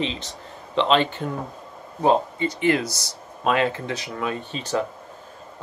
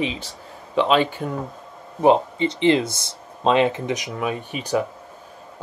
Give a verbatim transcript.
heat that I can, well, it is my air conditioning, my heater.